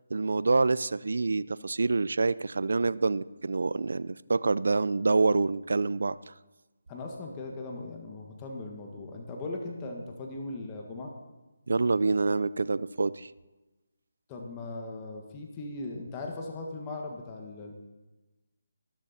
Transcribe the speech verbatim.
الموضوع لسه فيه تفاصيل شائكة، خلينا نفضل نك- ن- نفتكر ده وندور ونكلم بعض. انا اصلا كده كده م- يعني مهتم بالموضوع. انت بقول لك، انت انت فاضي يوم الجمعة؟ يلا بينا نعمل كده فاضي. طب ما في في انت عارف اصلا حاجه في المعرض بتاع ال...